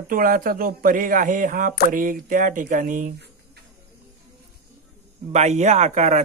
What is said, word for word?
वर्तुळाचा जो परीघ आहे हा परीघ त्या ठिकाणी बाह्य आकाराचा